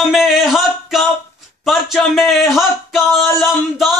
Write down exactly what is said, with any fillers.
में हक का परचमे हक का अलमदार